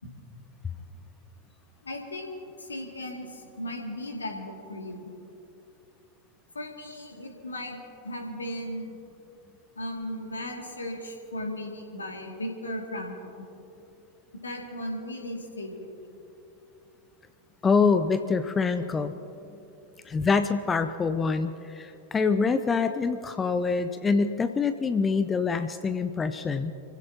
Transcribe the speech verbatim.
I think Sapiens might be that book for you. For me, it might have been um, Man's Search for Meaning by Viktor Frankl. That one really stayed with me. Oh, Viktor Frankl. That's a powerful one. I read that in college and it definitely made a lasting impression.